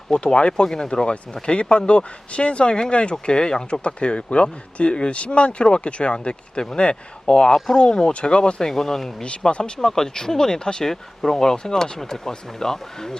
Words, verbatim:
오토 와이퍼 기능 들어가 있습니다. 계기판도 시인성이 굉장히 좋게 양쪽 딱 되어 있고요. 음. 십만 킬로미터밖에 주행 안 됐기 때문에 어, 앞으로 뭐 제가 봤을 때 이거는 이십만, 삼십만까지 충분히 타실 그런 거라고 생각하시면 될 것 같습니다. 음.